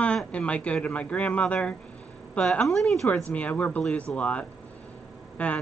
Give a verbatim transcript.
It might go to my grandmother, but I'm leaning towards me. I wear blues a lot. And